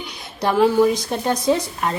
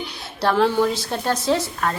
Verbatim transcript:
তো আমার মরিচ কাটা শেষ। আর